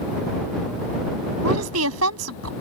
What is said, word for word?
What is the offense of...